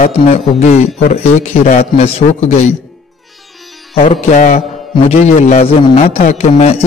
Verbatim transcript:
रात में उगी और एक ही रात में सूख गई। और क्या मुझे ये लाजिम न था कि मैं